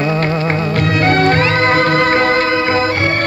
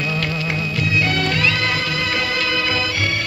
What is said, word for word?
(no speech)